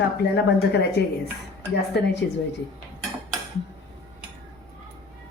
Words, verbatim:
आपल्याला बंद करायचे गॅस, जास्त नाही शिजवायची.